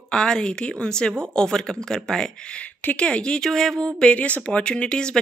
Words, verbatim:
आ रही थी उनसे वो ओवरकम कर पाए। ठीक है, ये जो है वो वेरियस अपॉर्चुनिटीज़